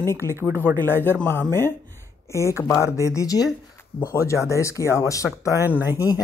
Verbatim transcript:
Liquid fertiliser माह में एक बार दे दीजिए, बहुत ज़्यादा इसकी आवश्यकता नहीं है।